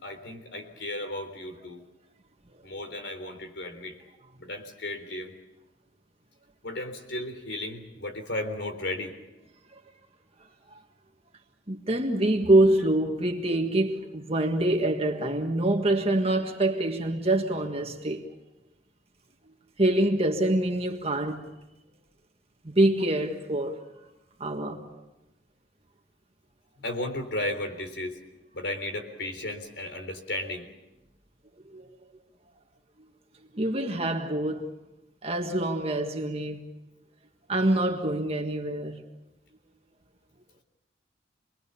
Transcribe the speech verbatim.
I think I care about you too, more than I wanted to admit. But I'm scared, Liam. But I'm still healing. What if I'm not ready? Then we go slow, we take it one day at a time. No pressure, no expectation, just honesty. Healing doesn't mean you can't be cared for. Ava. I want to try what this is, but I need a patience and understanding. You will have both as long as you need. I'm not going anywhere.